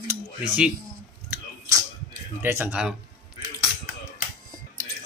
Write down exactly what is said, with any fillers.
美味しい。大ちゃん買う。